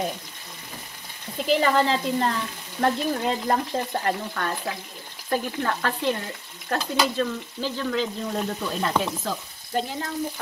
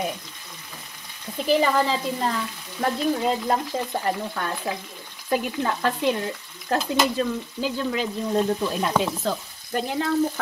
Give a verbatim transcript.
Eh. Kasi kailangan natin na maging red lang siya sa ano ha, sa, sa gitna kasi kasi medyo medyo red yung lulutuin natin. So, ganyan na ang mukha.